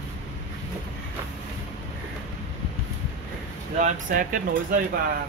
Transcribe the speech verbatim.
Giờ em sẽ kết nối dây và